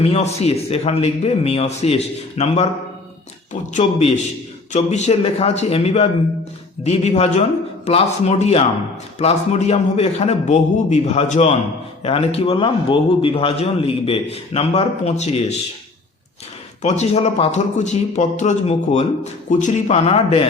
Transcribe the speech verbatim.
Meiosis, এখানে লিখবে meiosis. Number চব্বিশ, চব্বিশের লেখা আছে অ্যামিবা দ্বিবিভাজন প্লাজমোডিয়াম, প্লাজমোডিয়াম হবে এখানে বহু বিভাজন, এখানে কি বললাম বহু বিভাজন লিখবে। নাম্বার পঁচিশ, পঁচিশ হলো পাথরকুচি, পত্রজ মুকুল, কুচুরিপানা ড্যাশ।